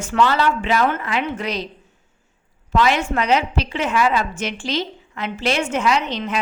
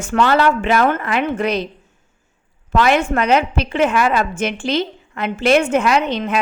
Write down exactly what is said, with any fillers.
small of brown and grey. Payal's mother picked her up gently and placed her in her